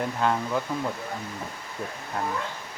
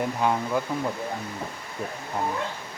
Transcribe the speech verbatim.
เดินทางรถทั้งหมดเจ็ดคัน